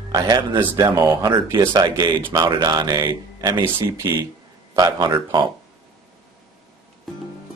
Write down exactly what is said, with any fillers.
I have in this demo a one hundred P S I gauge mounted on a M A C P five hundred pump.